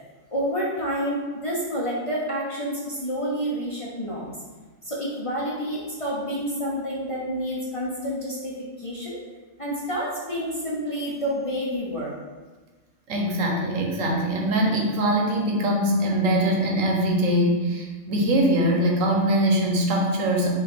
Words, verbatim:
Over time, these collective actions slowly reshape norms. So, equality stops being something that needs constant justification and starts being simply the way we work. Exactly, exactly. And when equality becomes embedded in everyday behavior, like organization structures